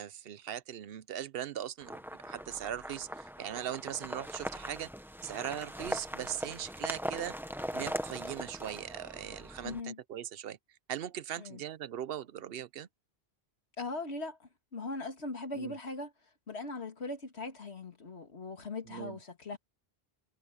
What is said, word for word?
في الحاجات اللي ما بتبقاش براند أصلًا أو حتى سعرها رخيص، يعني أنا لو أنتِ مثلًا رُحتِ شُفتِ حاجة سعرها رخيص بس هي شكلها كده إن هي مقيّمة شوية، آآ الخامات اهم. بتاعتها كويسة شوية، هل ممكن فعلًا إمم. تدّيها تجربة وتجربيها وكده؟ آه، ليه لأ؟ ما هو أنا أصلًا باحب أجيب إمم. الحاجة بناءً على الquality بتاعتها يعني و وخامتها إمم. وشكلها.